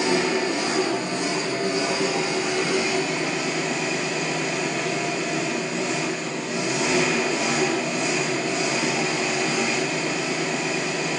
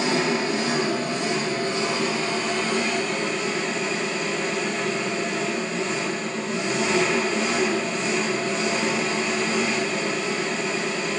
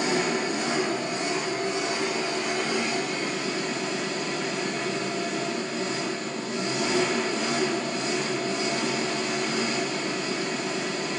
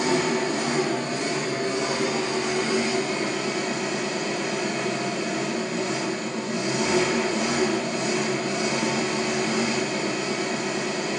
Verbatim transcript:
(no speech)